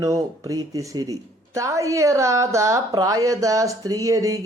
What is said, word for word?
ಪ್ರೀತಿಸಿರಿ. ತಾಯಿಯರಾದ ಪ್ರಾಯದ ಸ್ತ್ರೀಯರಿಗೆ